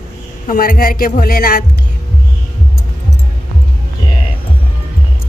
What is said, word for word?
हमारे घर के भोलेनाथ